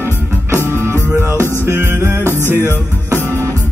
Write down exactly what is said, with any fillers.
We're out turning tails.